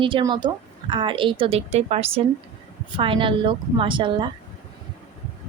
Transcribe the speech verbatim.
মিনিটের মতো। আর এই তো দেখতেই পারছেন ফাইনাল লুক, মাশাল্লাহ